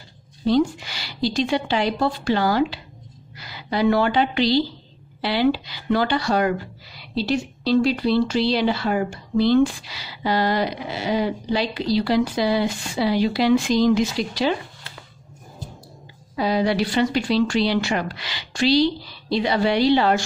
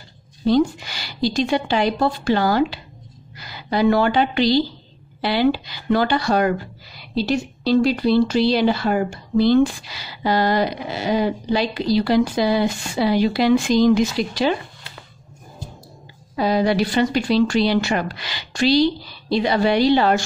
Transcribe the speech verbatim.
means it is a type of plant, uh, not a tree and not a herb. It is in between tree and a herb, means uh, uh, like you can uh, uh, you can see in this picture uh, the difference between tree and shrub. Tree is a very large